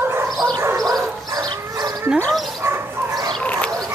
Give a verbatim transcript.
No?